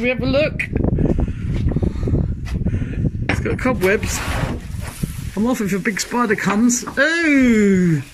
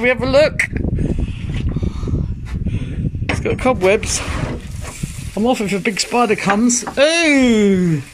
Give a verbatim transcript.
We have a look. It's got cobwebs. I'm off if a big spider comes. Ooh!